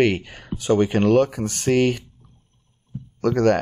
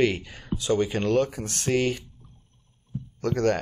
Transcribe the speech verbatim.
So we can look and see, look at that.